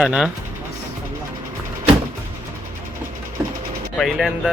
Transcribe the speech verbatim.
ना पहिल्यांदा